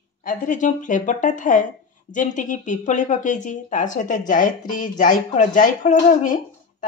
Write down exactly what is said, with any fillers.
आधे जो फ्लेवरटा थाए जमती कि पिपली पकईची ता सहित जायत्री जायफल जायफल भी